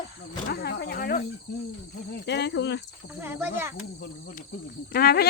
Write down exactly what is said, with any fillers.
หายพยังไงลูกเจ๊ในถุงน่ะหายพยังหายพยัง